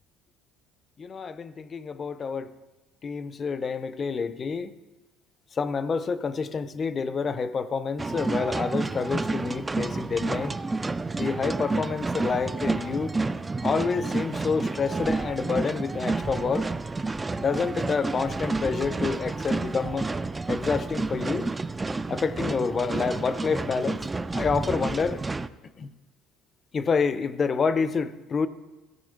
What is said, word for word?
You know, I've been thinking about our teams uh, dynamically lately. Some members uh, consistently deliver a high performance uh, while others struggle to meet basic deadlines. The high performance, uh, like uh, you, always seems so stressed and burdened with extra work. Doesn't the constant pressure to excel become uh, exhausting for you, affecting your work-life balance? I often wonder if I if the reward is true